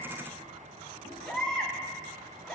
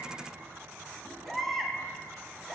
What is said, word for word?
(no speech)